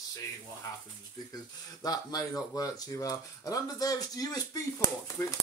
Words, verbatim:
seeing what happens, because that may not work too well. And under there is the U S B port, which